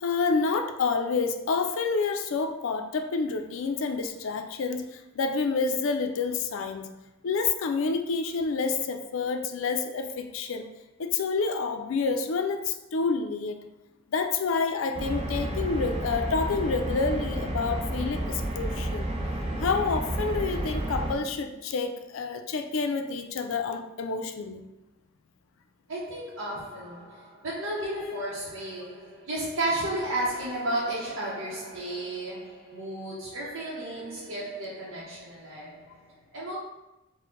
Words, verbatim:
Uh, not always. Often we are so caught up in routines and distractions that we miss the little signs. Less communication, less efforts, less affection. It's only obvious when it's too late. That's why I think taking re- uh, talking regularly about feeling is crucial. How often do you think couples should check uh, check in with each other um, emotionally? I think often, but not in a forced way. Just casually asking about each other's day, moods, or feelings keep the connection alive. I'm